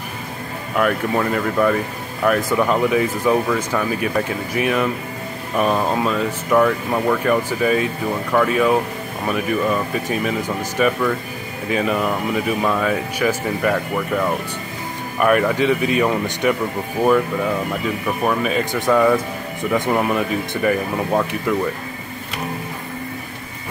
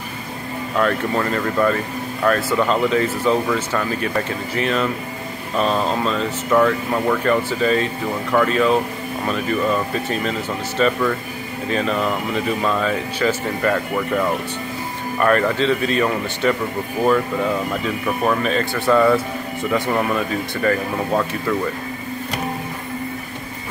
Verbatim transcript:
All right, good morning, everybody. All right, so the holidays is over. It's time to get back in the gym. Uh, I'm gonna start my workout today doing cardio. I'm gonna do uh, fifteen minutes on the stepper, and then uh, I'm gonna do my chest and back workouts. All right, I did a video on the stepper before, but um, I didn't perform the exercise, so that's what I'm gonna do today. I'm gonna walk you through it.